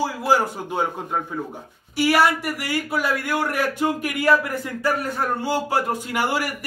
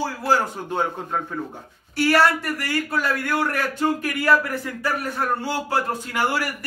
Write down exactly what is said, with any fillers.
Muy buenos esos duelos contra el Feluca. Y antes de ir con la video reacción, quería presentarles a los nuevos patrocinadores de